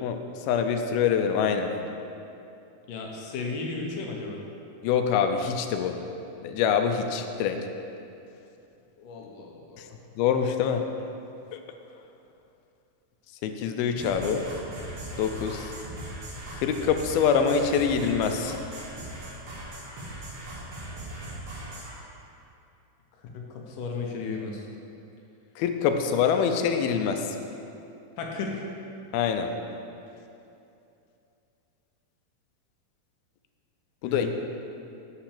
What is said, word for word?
Sana bir süre öyle veririm aynen. Ya sevgiyi yürütüyor mu acaba? Yok abi hiç de bu. Cevabı hiç direkt. Vallahi. Zormuş değil mi? sekizde üç abi. dokuz. Kırık kapısı var ama içeri girilmez. Kırık kapısı var ama içeri girilmez. Kırk kapısı var ama içeri girilmez. Ha kırk. Aynen. Bu da iyi.